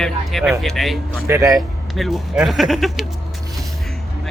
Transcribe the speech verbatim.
เทปเป็นเพจไหนเพจไหนไม่รู้